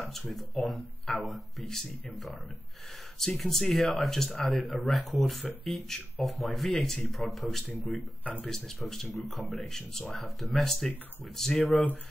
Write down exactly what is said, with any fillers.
with on our B C environment. So you can see here I've just added a record for each of my V A T prod posting group and business posting group combinations. So I have domestic with zero,